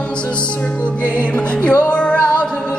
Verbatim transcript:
It's a circle game. You're out of